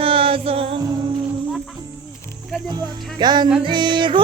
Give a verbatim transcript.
กันอี